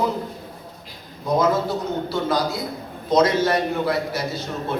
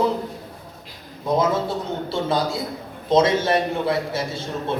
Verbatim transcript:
ভবানন্দ কোনো উত্তর না দিয়ে পরের লাইনগুলো গাইতে শুরু করে।